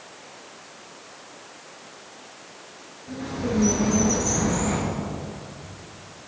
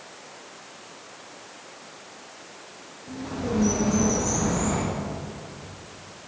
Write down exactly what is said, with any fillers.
(no speech)